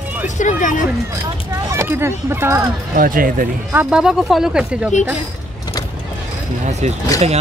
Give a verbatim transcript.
इस तरफ जाना है। किधर बता? आ जाए इधर ही। आप बाबा को फॉलो करते जाओ बेटा। यहाँ से बेटा।